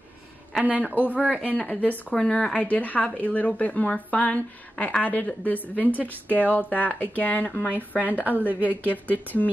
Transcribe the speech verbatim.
And then over in this corner, I did have a little bit more fun. I added this vintage scale that, again, my friend Olivia gifted to me.